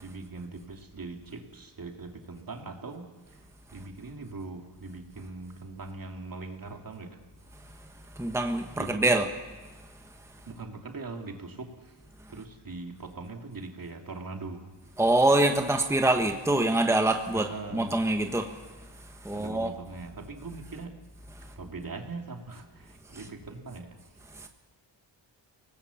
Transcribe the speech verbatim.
dibikin tipis jadi chips, jadi keripik kentang, atau dibikin ini bro, dibikin kentang yang melingkar, tau gak? Kentang perkedel? Bukan perkedel, ditusuk terus dipotongnya tuh jadi kayak tornado. Oh, yang kentang spiral itu, yang ada alat buat uh, motongnya gitu. Oh. Motongnya. Tapi gue mikirnya apa bedanya sama keripik kentang ya?